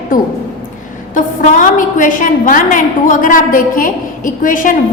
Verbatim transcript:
To. तो from equation one and to अगर आप देखें, इक्वेशन